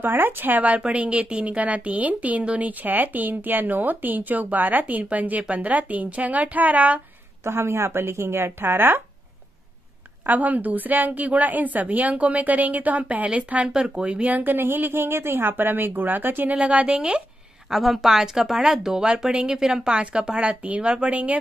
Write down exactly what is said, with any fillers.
पढ़ा छह बार पढ़ेंगे। तीन का ना तीन, तीन दूनी छह, तीन तिया नौ, तीन चौक बारह, तीन पंजे पंद्रह, तीन छंग अठारह। तो हम यहाँ पर लिखेंगे अठारह। अब हम दूसरे अंक की गुणा इन सभी अंकों में करेंगे, तो हम पहले स्थान पर कोई भी अंक नहीं लिखेंगे, तो यहाँ पर हम एक गुणा का चिन्ह लगा देंगे। अब हम पांच का पहाड़ा दो बार पढ़ेंगे, फिर हम पांच का पहाड़ा तीन बार पढ़ेंगे,